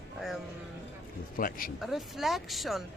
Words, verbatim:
um, reflection. reflection